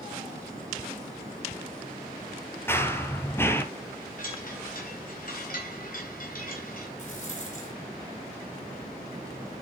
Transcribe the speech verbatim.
(no speech)